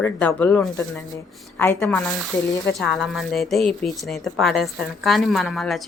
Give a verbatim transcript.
Double ఉంటుందండి. అయితే మనం తెలియక చాలామంది అయితే ఈ పీచుని అయితే పాడేస్తాడు. కానీ మనం అలా